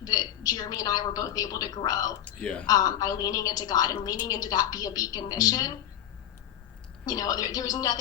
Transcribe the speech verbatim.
that Jeremy and I were both able to grow yeah. um, by leaning into God and leaning into that Be a Beacon mission. Mm-hmm. You know, there, there was nothing